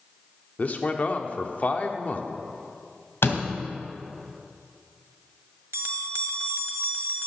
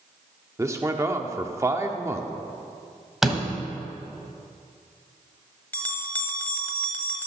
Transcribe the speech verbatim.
This went on for five months.